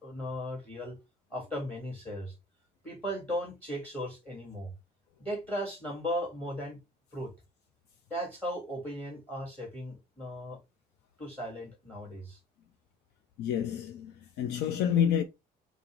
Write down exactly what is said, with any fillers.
you know, real after many sales. People don't check source anymore. They trust number more than truth. That's how opinion are shaping uh, to silent nowadays. Yes, and social media